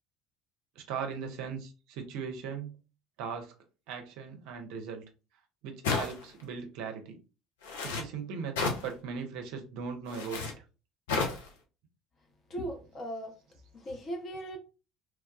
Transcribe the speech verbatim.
Star in the sense situation, task, action, and result, which helps build clarity. It's a simple method, but many freshers don't know about it. True, uh, behavioral